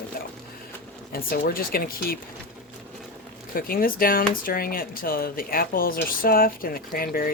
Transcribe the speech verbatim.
though. And so we're just going to keep cooking this down, stirring it until the apples are soft and the cranberries